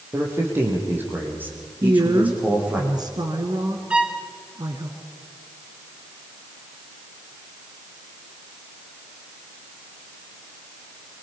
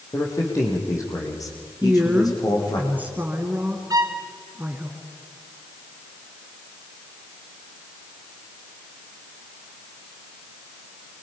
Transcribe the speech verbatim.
There are fifteen of these graves, each with its Here four on flanks. Sky Rock, Idaho.